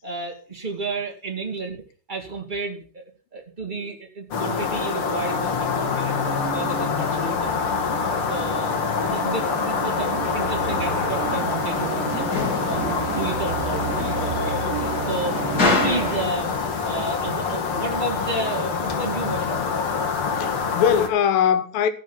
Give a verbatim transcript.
uh, sugar in England as compared uh, to the quantity required for consumption uh, within Barcelona. So th- this this was an interesting aspect that they should have uh, tweeted or tweeted here. So please, uh, uh, ab- ab- what about the what about you, Mohammed? Well, uh, I